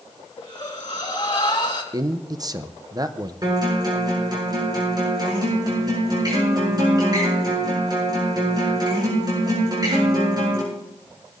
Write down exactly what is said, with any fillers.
in itself. That one.